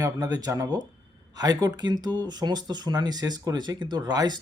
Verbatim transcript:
আপনাদের জানাবো হাইকোর্ট কিন্তু সমস্ত শুনানি শেষ করেছে, কিন্তু রায়